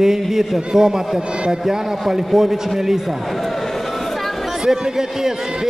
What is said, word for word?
Инвита Тома Татьяна, Полихович Мелиса. Все приготовились.